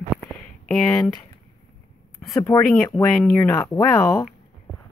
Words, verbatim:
and supporting it when you're not well